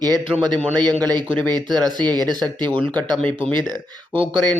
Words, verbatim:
ஏற்றுமதி முனையங்களை குறிவைத்து ரஷ்ய எரிசக்தி உள்கட்டமைப்பு மீது உக்ரைன்